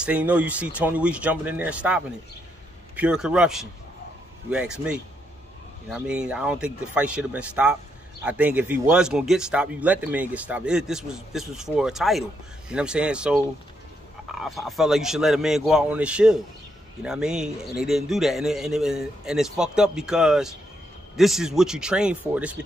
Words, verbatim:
Say you know you see Tony Weeks jumping in there stopping it. Pure corruption. You ask me. You know what I mean? I don't think the fight should have been stopped. I think if he was gonna get stopped, you let the man get stopped. It, this was this was for a title. You know what I'm saying? So I, I felt like you should let a man go out on his shield. You know what I mean? And they didn't do that. And it, and, it, and it's fucked up because this is what you train for. This